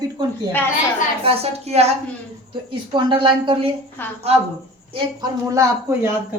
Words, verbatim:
कौन किया है पैंसठ किया है, तो इसको अंडरलाइन कर लिए। हाँ। अब एक फार्मूला आपको याद कर